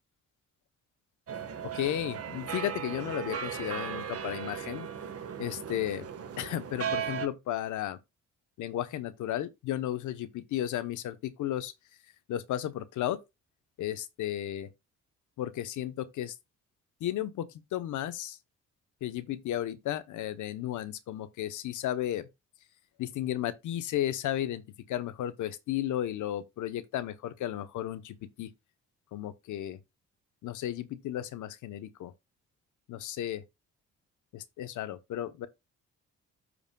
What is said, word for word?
Okey, fíjate que yo no lo había considerado nunca para imagen, este, pero, por ejemplo, para lenguaje natural, yo no uso GPT, o sea, mis artículos los paso por Claude, este, porque siento que es tiene un poquito más que GPT ahorita, eh, de nuance, como que sí sabe distinguir matices, sabe identificar mejor tu estilo y lo proyecta mejor que a lo mejor un GPT, como que, no sé, GPT lo hace más genérico, no sé, es es raro, pero